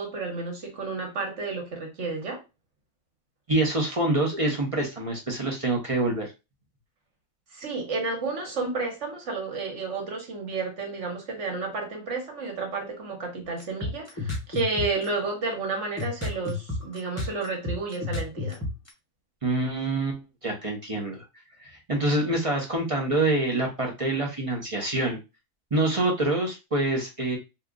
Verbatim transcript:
pero al menos sí con una parte de lo que requiere, ¿ya? Y esos fondos es un préstamo, después se los tengo que devolver. Sí, en algunos son préstamos, algo- eh, eh, otros invierten, digamos que te dan una parte en préstamo y otra parte como capital semilla, que luego de alguna manera se los, digamos, se los retribuyes a la entidad. Mm, ya te entiendo. Entonces me estabas contando de la parte de la financiación. Nosotros, pues, eh,